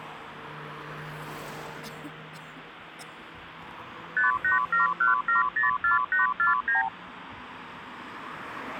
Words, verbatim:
(no speech)